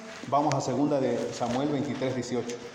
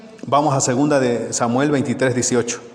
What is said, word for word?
Vamos a segunda de Samuel veintitrés, dieciocho.